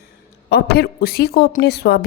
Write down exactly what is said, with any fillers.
और फिर उसी को अपने स्वाभिमान